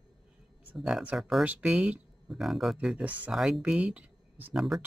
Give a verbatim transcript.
So that's our first bead. We're going to go through this side bead. It's number